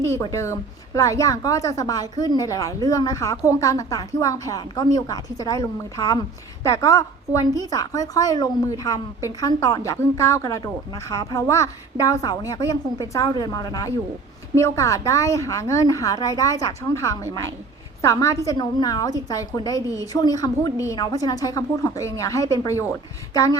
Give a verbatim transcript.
ดีกว่าเดิมหลายอย่างก็จะสบายขึ้นในหลายๆเรื่องนะคะโครงการต่างๆที่วางแผนก็มีโอกาสที่จะได้ลงมือทำแต่ก็ควรที่จะค่อยๆลงมือทำเป็นขั้นตอนอย่าเพิ่งก้าวกระโดดนะคะเพราะว่าดาวเสาร์เนี่ยก็ยังคงเป็นเจ้าเรือนมรณะอยู่มีโอกาสได้หาเงินหารายได้จากช่องทางใหม่ๆสามารถที่จะโน้มน้าวจิตใจคนได้ดีช่วงนี้คำพูดดีเนาะเพราะฉะนั้นใช้คำพูดของตัวเองเนี่ยให้เป็นประโยชน์การงาน